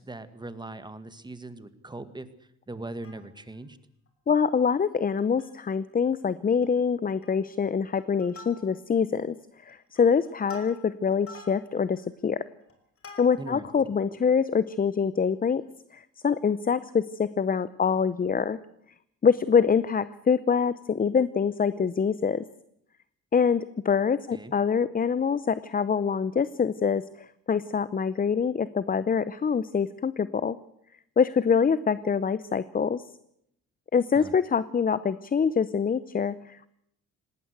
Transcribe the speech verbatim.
that rely on the seasons would cope if the weather never changed? Well, a lot of animals time things like mating, migration, and hibernation to the seasons, so those patterns would really shift or disappear. And without cold Interesting. winters or changing day lengths, some insects would stick around all year, which would impact food webs and even things like diseases. And birds and Okay. other animals that travel long distances might stop migrating if the weather at home stays comfortable, which could really affect their life cycles. And since we're Right. talking about big changes in nature,